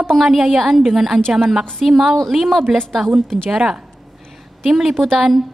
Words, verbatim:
penganiayaan dengan ancaman maksimal lima belas tahun penjara. Tim Liputan